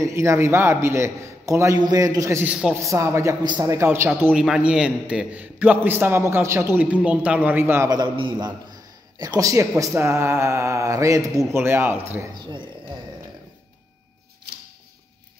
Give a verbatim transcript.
inarrivabile, con la Juventus che si sforzava di acquistare calciatori, ma niente. Più acquistavamo calciatori, più lontano arrivava dal Milan. E così è questa Red Bull con le altre. Cioè,